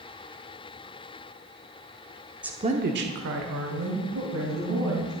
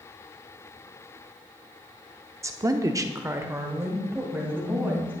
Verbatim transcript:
"Splendid," she cried heartily, "but where are the boys?"